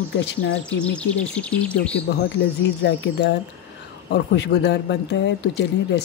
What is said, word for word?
कचनार कीमे की रेसिपी जो कि बहुत लजीज, जायकेदार और खुशबूदार बनता है। तो चलिए रेसिपी